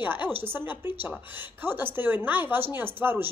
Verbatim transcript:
ja, evo što sam ja pričala, kao da ste joj najvažnija stvar u